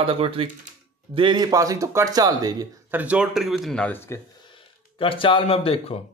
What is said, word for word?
कोई ट्रिक दे रही है पासिंग तो कट चाल दे रही है, सर जो ट्रिक भी ना इसके कट चाल में। अब देखो